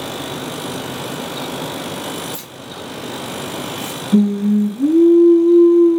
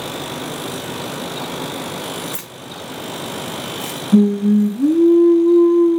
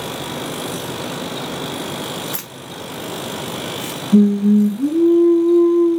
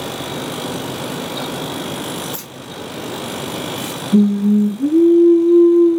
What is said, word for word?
Mm-hmm.